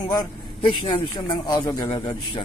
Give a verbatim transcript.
var, heç nəyin üstə mən azad elədilər işdən.